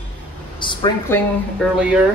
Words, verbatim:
sprinkling earlier.